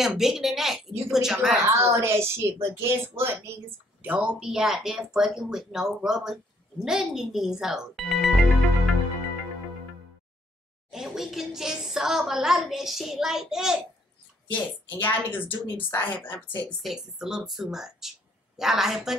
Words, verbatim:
damn bigger than that. You, you put your mind all to that shit. But guess what, niggas? Don't be out there fucking with no rubber, nothing in these hoes. And we can just solve a lot of that shit like that. Yes, and y'all niggas do need to start having unprotected sex. It's a little too much. Y'all out here fucking